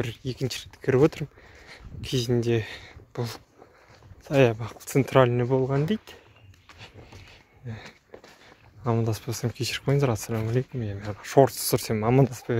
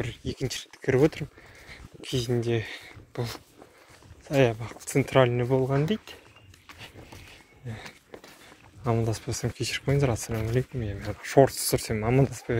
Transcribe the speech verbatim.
екінші рет кіріп отырмын. Кезінде бұл саябақ центральный болған дейді. Амандаспасам кешіріп қойыңыздар, ассалаумағалейкум. Мен шорт түсірсем амандаспай